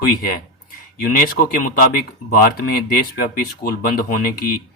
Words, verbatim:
हुई है। यूनेस्को के मुताबिक भारत में देशव्यापी स्कूल बंद होने की